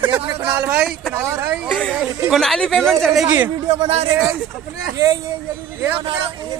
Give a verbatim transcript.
ये अपने कुणाल भाई, कुणाली भाई, कुणाली पेमेंट चलेगी। वीडियो बना रहे हैं ये ये ये ये अपना